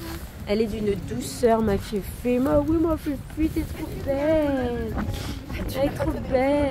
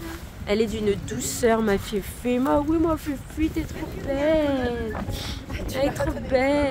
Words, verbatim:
Elle est d'une douceur, ma fifi. Ma oui, ma fifi, t'es trop belle. Elle est trop belle.